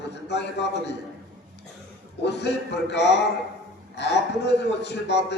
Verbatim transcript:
तो चिंता की बात नहीं है। उसी प्रकार आपने जो अच्छी बातें